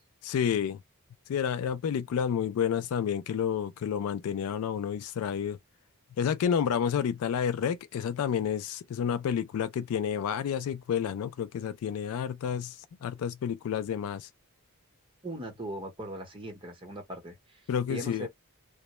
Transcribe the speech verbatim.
Sí, sí, era- eran películas muy buenas también que lo, que lo mantenían a uno distraído. Esa que nombramos ahorita, la de REC, esa también es, es una película que tiene varias secuelas, ¿no? Creo que esa tiene hartas, hartas películas de más. Una tuvo, me acuerdo, la siguiente, la segunda parte. Creo Que que ya no sí. sé.